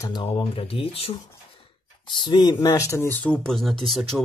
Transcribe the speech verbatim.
Na ovom gradiću. Svi meštani su upoznati sa čuvanom